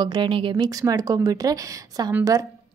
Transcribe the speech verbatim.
ಒಗ್ಗರಣೆಗೆ ಮಿಕ್ಸ್ ಮಾಡ್ಕೊಂಡ್ಬಿಟ್ರೆ ಸಾಂಬಾರು